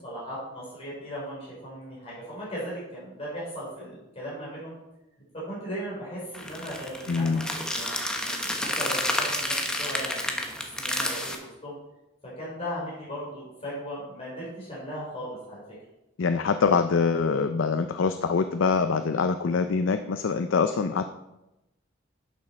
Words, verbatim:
مصطلحات مصرية تقيلة هُم مش هيفهموا منّي حاجة، فهُم كذلك كان ده بيحصل في الكلام ما بينهم، فكنت دايمًا باحس إن أنا غريب عنهم إمم. وسطهم، فكان ده عامل لي برضه فجوة ما قدرتش أملاها خالص على فكرة. يعني حتى بعد بعد ما أنت خلاص اتعودت بقى بعد القعدة كلّها دي هناك مثلًا، أنت أصلًا قعدت